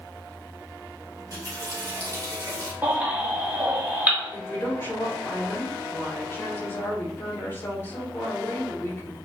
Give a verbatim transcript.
If we don't show up by then, why, chances are we found ourselves so far away that we can